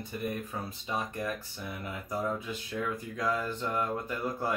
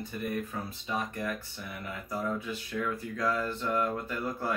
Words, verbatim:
today from StockX, and I thought I would just share with you guys uh, what they look like.